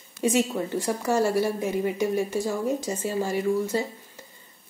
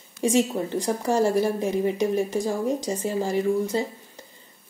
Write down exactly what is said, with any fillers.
is equal to, सबका अलग अलग डेरिवेटिव लेते जाओगे जैसे हमारे रूल्स हैं,